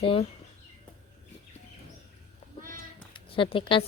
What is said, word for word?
Sa tikas